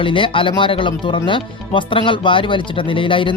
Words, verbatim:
ിലെ അലമാരകളും തുറന്ന് വസ്ത്രങ്ങൾ വാരി വലിച്ചിട്ട നിലയിലായിരുന്നു.